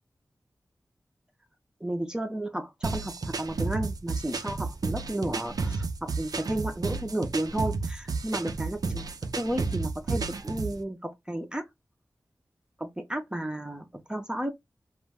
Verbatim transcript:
Mình thì chưa học cho con học hoàn toàn bằng tiếng Anh, mà chỉ cho học lớp nửa học cái thêm ngoại ngữ thêm nửa tiếng thôi. Nhưng mà được cái là trường tư ấy thì nó có thêm cái, ưm, có cái app có cái app mà, ờ, theo dõi